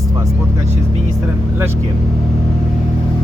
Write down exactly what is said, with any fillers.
spotkać się z ministrem Leszkiem.